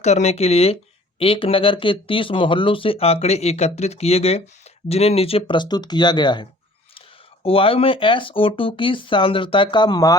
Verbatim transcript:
करने के लिए एक नगर के तीस मोहल्लों से आंकड़े एकत्रित किए गए, जिन्हें नीचे प्रस्तुत किया गया है। वायु में एस ओ टू की सांद्रता का मान